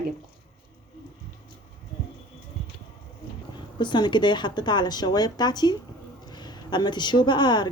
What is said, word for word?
بص انا كده حطيتها على الشوايه بتاعتي. اما تشوه بقى